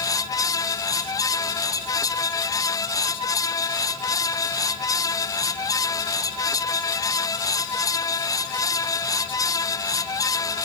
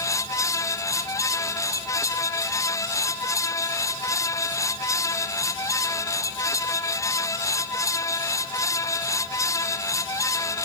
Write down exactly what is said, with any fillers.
(no speech)